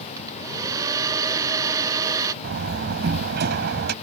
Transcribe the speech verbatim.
(no speech)